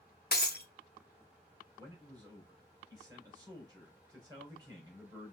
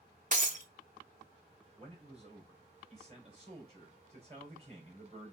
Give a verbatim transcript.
When it was over, he sent a soldier to tell the king and the bird